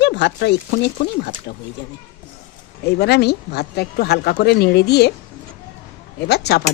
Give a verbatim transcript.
ভাতটা এক্ষুনি এক্ষুনি ভাতটা হয়ে যাবে। এইবার আমি ভাতটা একটু হালকা করে নেড়ে দিয়ে এবার চাপা